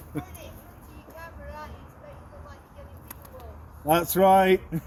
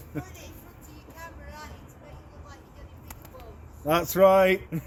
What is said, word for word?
That's right.